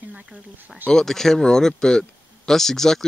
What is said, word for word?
Like a little flash. I got the camera on it, but that's exactly